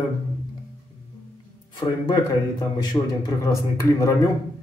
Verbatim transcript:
фреймбека и там еще один прекрасный клин рамю.